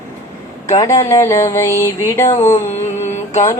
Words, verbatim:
கடலளவை விடவும்